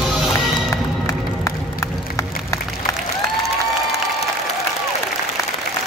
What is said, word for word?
(no speech)